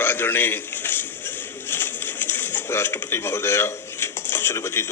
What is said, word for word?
आदरणीय राष्ट्रपति महोदया श्रीमती